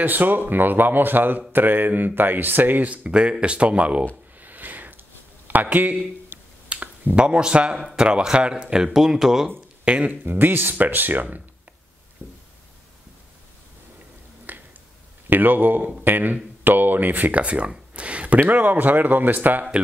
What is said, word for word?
Eso nos vamos al treinta y seis de estómago. Aquí vamos a trabajar el punto en dispersión y luego en tonificación. Primero vamos a ver dónde está el